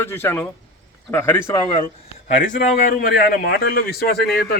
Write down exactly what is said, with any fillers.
చూశాను హరీష్ రావు గారు హరీష్ రావు గారు మరి ఆయన మాటల్లో విశ్వసనీయత